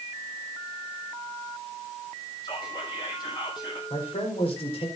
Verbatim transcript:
My friend was detained